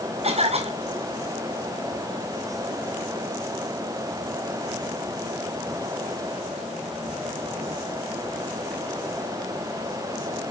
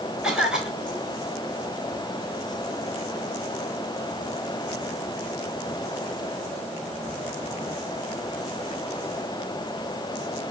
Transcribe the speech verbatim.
(no speech)